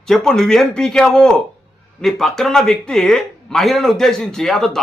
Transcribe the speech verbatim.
చెప్పు, నువ్వేం పీకావు? నీ పక్కనున్న వ్యక్తి మహిళను ఉద్దేశించి అతను